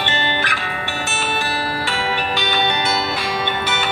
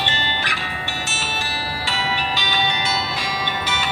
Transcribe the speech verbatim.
(no speech)